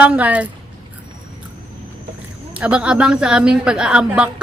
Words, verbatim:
Tanggal. Abang-abang sa aming pag-aambak.